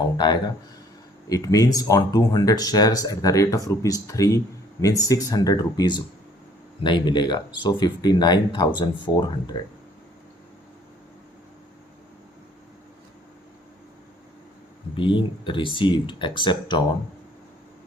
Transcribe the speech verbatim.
Amount आएगा. It means on two hundred shares at the rate of rupees three means six hundred rupees नहीं मिलेगा. So fifty nine thousand four hundred. being received except on